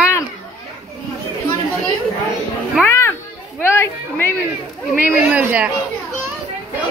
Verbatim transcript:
Mom. You want a balloon? Mom. Really? You made me. You made me move that.